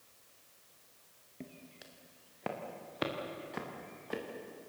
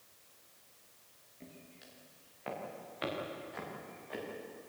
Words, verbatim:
(no speech)